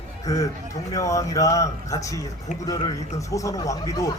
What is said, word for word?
그 동명왕이랑 같이 고구려를 이끈 소선우 왕비도